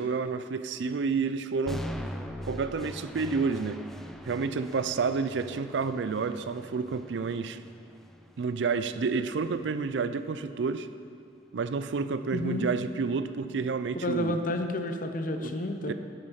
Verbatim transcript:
é uma flexível e eles foram completamente superiores, né? Realmente ano passado eles já tinham um carro melhor, eles só não foram campeões mundiais, de, eles foram campeões mundiais de construtores, mas não foram campeões mundiais de piloto porque realmente... Por causa o... da vantagem que o Verstappen já tinha, então...